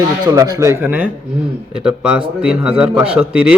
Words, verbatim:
চলে আসলো এখানে, এটা পাঁচ তিন হাজার পাঁচশো তিরিশ